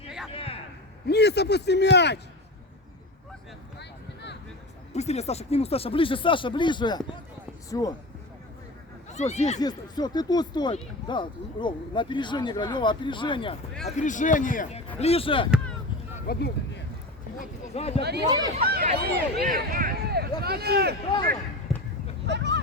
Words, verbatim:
Вниз опусти мяч! Быстрее, Саша, к нему, Саша, ближе, Саша, ближе! Все. Все, здесь, здесь, все, ты тут стой. Да, Лёва, на опережение играй, Лёва, опережение, опережение. Ближе. В одну. Сзади,